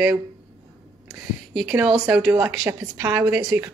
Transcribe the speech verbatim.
do. You can also do like a shepherd's pie with it, so you could